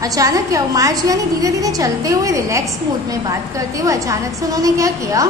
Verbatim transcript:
अचानक क्या हुआ, मार्च यानी धीरे धीरे चलते हुए रिलैक्स मूड में बात करते हुए अचानक से उन्होंने क्या किया,